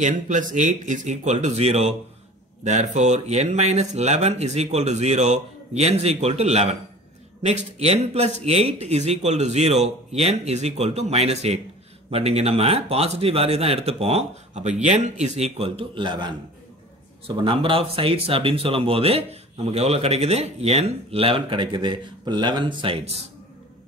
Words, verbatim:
n plus eight is equal to zero. Therefore, n minus eleven is equal to zero, n is equal to eleven. Next, n plus eight is equal to zero, n is equal to minus eight. But இங்க நம்ம positive value தான் எடுத்துப்போம். அப்ப n is equal to eleven. So, number of sides அப்படின்னு சொல்லும்போது நமக்கு எவ்வளவு கிடைக்குது? n eleven கிடைக்குது. அப்ப eleven sides.